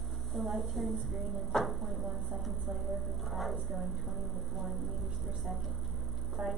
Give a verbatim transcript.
The light turns green and three point one seconds later, the cloud is going twenty-one meters per second.